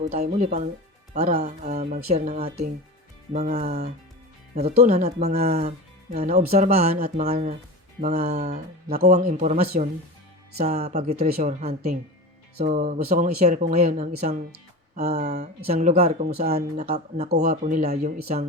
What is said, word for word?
tayo muli pang para uh, mag-share ng ating mga natutunan at mga uh, naobserbahan at mga mga nakuwang impormasyon sa pag-treasure hunting. So gusto kong i-share po ngayon ang isang uh, isang lugar kung saan naka, nakuha po nila yung isang